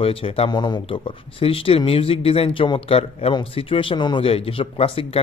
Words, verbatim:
হয়েছে তা মনোমুগ্ধকর। সিরিজটির মিউজিক ডিজাইন চমৎকার এবং সিচুয়েশন অনুযায়ী যেসব ক্লাসিক গান